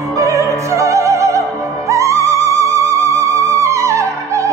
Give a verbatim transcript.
(no speech)